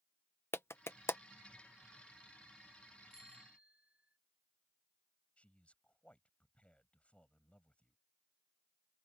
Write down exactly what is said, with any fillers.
She is quite prepared to fall in love with you.